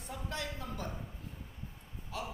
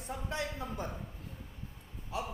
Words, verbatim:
सबका एक नंबर। अब